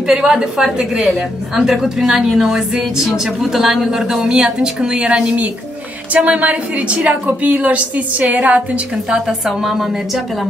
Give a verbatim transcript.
Perioade foarte grele. Am trecut prin anii nouăzeci și începutul anilor două mii, atunci când nu era nimic. Cea mai mare fericire a copiilor, știți ce era? Atunci când tata sau mama mergea pe la